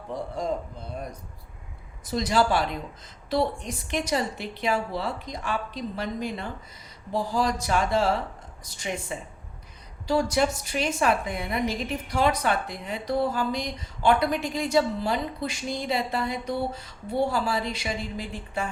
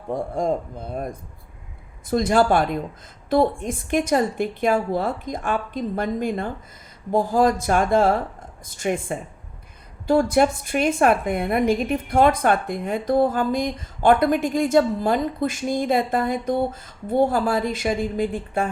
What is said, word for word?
सुलझा पा रहे हो। तो इसके चलते क्या हुआ कि आपके मन में ना बहुत ज़्यादा स्ट्रेस है। तो जब स्ट्रेस आते हैं ना, नेगेटिव थॉट्स आते हैं, तो हमें ऑटोमेटिकली जब मन खुश नहीं रहता है तो वो हमारे शरीर में दिखता है।